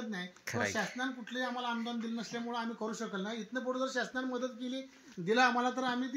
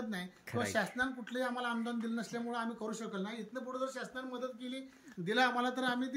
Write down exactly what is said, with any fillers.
नाही, शासनाने कुठलंही आम्हाला अनुदान दिलं नसल्यामुळे आम्ही करू शकलो नाही. इथनं पुढे जर शासनाने मदत केली दिला आम्हाला तर आम्ही